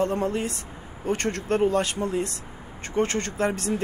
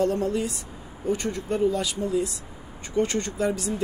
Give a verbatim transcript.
Sağlamalıyız. O çocuklara ulaşmalıyız. Çünkü o çocuklar bizim